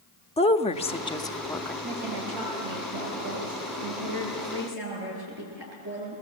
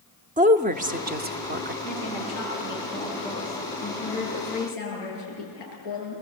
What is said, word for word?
Over, said Joseph Corkle.